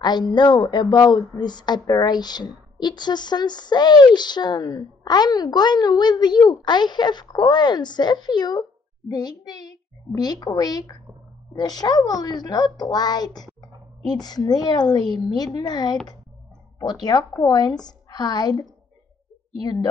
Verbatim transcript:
I know about this operation. It's a sensation. I'm going with you. I have coins, a few. Dig, dig. Be quick. The shovel is not light. It's nearly midnight. Put your coins. Hide. You don't